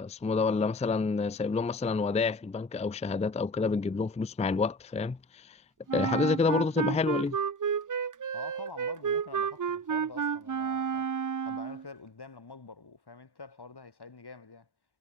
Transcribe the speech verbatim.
اسمه ده، ولا مثلا سايب لهم مثلا ودائع في البنك او شهادات او كده بتجيب لهم فلوس مع الوقت، فاهم؟ آه، حاجه زي كده برضه تبقى حلوه ليه. اه طبعا برضه ممكن ابقى افكر في الحوار ده اصلا، انا هبقى اعمله كده لقدام لما اكبر، وفاهم انت الحوار ده هيساعدني جامد يعني.